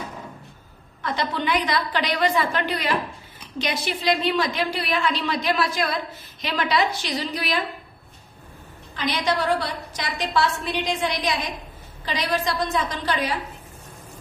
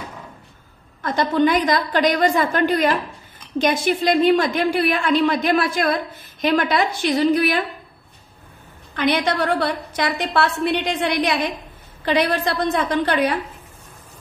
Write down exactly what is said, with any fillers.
आता पुन्हा एकदा कढईवर झाकण ठेवूया. गॅसची फ्लेम ही मध्यम ठेवूया आणि मध्यम आचेवर हे मटार शिजून घेऊया. आणि आता बरोबर चार ते पाच मिनिटे झालेली आहेत. कढईवरचं आपण झाकण काढूया.